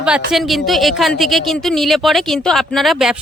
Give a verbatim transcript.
পাচ্ছেন কিন্তু এখান থেকে কিন্তু নিলে পরে কিন্তু আপনারা ব্যবসা